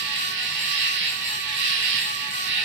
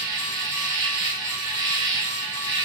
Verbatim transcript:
(no speech)